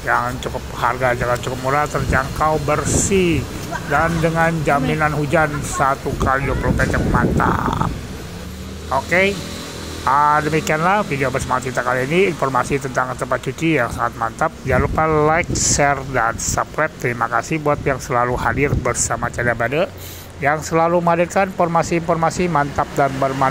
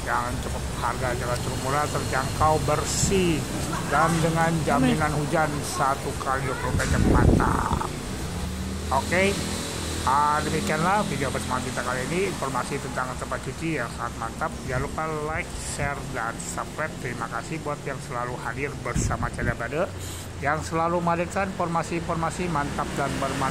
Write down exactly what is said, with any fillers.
yang cukup harga juga cukup murah, terjangkau, bersih, dan dengan jaminan hujan satu kali dua puluh meter mantap. Oke, uh, demikianlah video bersama kita kali ini, informasi tentang tempat cuci yang sangat mantap. Jangan lupa like, share, dan subscribe. Terima kasih buat yang selalu hadir bersama Channel Bade, yang selalu menghadirkan informasi-informasi mantap dan bermanfaat